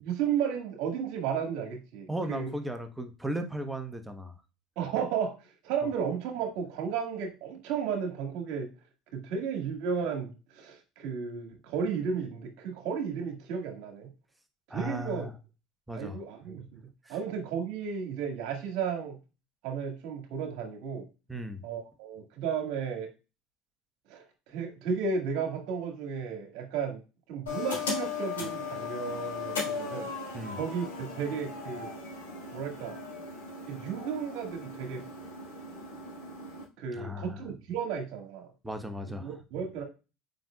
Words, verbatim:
무슨 말인 어딘지 말하는지 알겠지. 어, 나 그 거기 알아. 그 벌레 팔고 하는 데잖아. 사람들 어, 엄청 많고 관광객 엄청 많은 방콕에 그 되게 유명한 그 거리 이름이 있는데 그 거리 이름이 기억이 안 나네. 되게 유명한 아, 맞아. 알고 아는 곳인데. 아무튼 거기 이제 야시장 밤에 좀 돌아다니고 음, 어, 어, 그다음에 되, 되게 내가 봤던 것 중에 약간 좀 문화 충격적인 장면이었거든. 음, 거기 그 되게 그 뭐랄까 그 유흥가들이 되게 그 겉으로 아, 드러나 있잖아. 맞아, 그 맞아. 뭐, 뭐였더라?